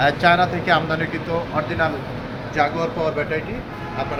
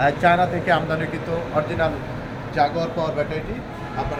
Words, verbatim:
China থেকে আমদানিকৃত original Jaguar পাওয়ার ব্যাটারিটি আপনারা